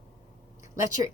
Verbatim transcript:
Let your